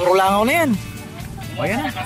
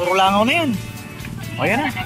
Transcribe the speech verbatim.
Puro langaw na yan. O yan na.